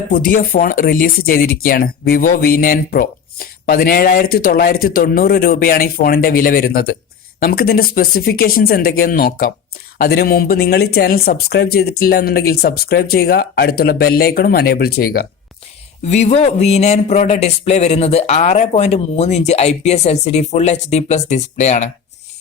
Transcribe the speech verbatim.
പുതിയ phone release ചെയ്തിരിക്കുകയാണ്, Vivo V nine pro. പതിനേഴായിരത്തി തൊള്ളായിരത്തി തൊണ്ണൂറ് രൂപയാണ് ഈ ഫോണിന്റെ വില വരുന്നത്. നമുക്ക് ഇതിന്റെ സ്പെസിഫിക്കേഷൻസ് എന്തൊക്കെയെന്ന് നോക്കാം. അതിനു മുമ്പ് നിങ്ങൾ ഈ ചാനൽ സബ്സ്ക്രൈബ് ചെയ്തിട്ടില്ല എന്നുണ്ടെങ്കിൽ സബ്സ്ക്രൈബ് ചെയ്യുക, അടുത്തുള്ള ബെല്ലൈക്കണും അനേബിൾ ചെയ്യുക. വിവോ വി നയൻ പ്രോയുടെ ഡിസ്പ്ലേ വരുന്നത് ആറ് പോയിന്റ് മൂന്ന് inch I P S L C D full H D plus display ആണ്.